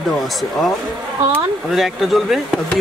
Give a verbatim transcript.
দেওয়া আছে on on মানে একটা জ্বলবে আর